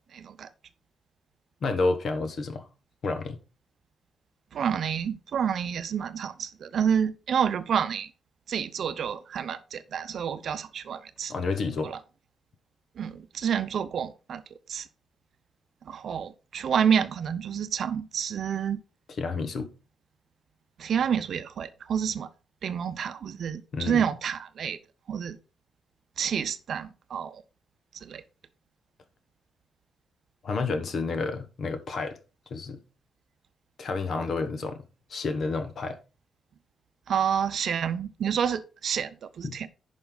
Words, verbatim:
那种感觉。那你都平常都吃什么？布朗尼？布朗尼，布朗尼也是蛮常吃的，但是因为我觉得布朗尼自己做就还蛮简单，所以我比较少去外面吃。哦，你会自己做了？嗯，之前做过蛮多次，然后去外面可能就是常吃提拉米苏，提拉米苏也会，或是什么柠檬塔，或是就是那种塔类的，嗯、或者 cheese 蛋糕之类的。我还蛮喜欢吃那个那个派，就是咖啡好像都有那种咸的那种派。哦、呃，咸，你说是咸的，不是甜？